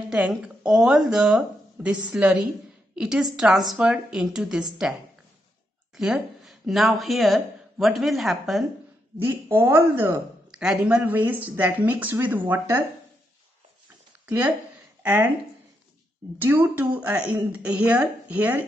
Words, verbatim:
tank, all the this slurry, it is transferred into this tank. Clear? Now here what will happen? The all the animal waste that mixed with water, clear, and due to uh, in here here